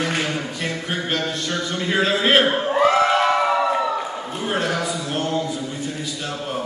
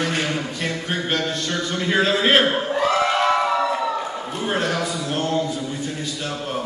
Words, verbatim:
From Camp Creek Baptist Church. Let me hear it over here. We were at a house in Longs and we finished up. Uh,